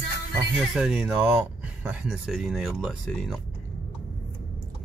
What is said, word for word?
احنا سالينا احنا سالينا يلا سالينا.